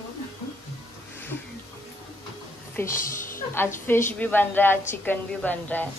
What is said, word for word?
Fish, आज fish भी बन रहा है, आज चिकन भी बन रहा है।